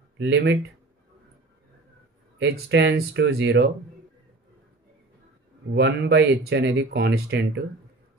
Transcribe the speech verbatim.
limit h tends to zero, one by h అనేది constant.